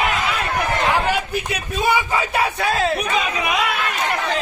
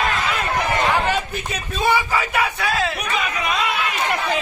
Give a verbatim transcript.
আরে বিজেপিও কইতাছে